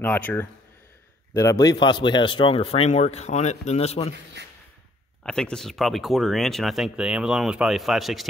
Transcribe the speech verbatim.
notcher that I believe possibly has stronger framework on it than this one. I think this is probably quarter inch, and I think the Amazon one was probably five sixteenths.